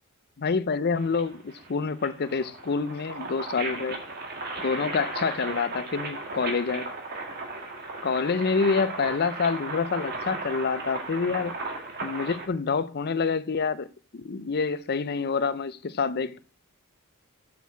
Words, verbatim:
भाई पहले हम लोग स्कूल में पढ़ते थे। स्कूल में दो साल रहे, दोनों का अच्छा चल रहा था। फिर कॉलेज आए। कॉलेज में भी यार पहला साल दूसरा साल अच्छा चल रहा था। फिर यार मुझे कुछ डाउट होने लगा कि यार ये सही नहीं हो रहा, मैं इसके साथ देख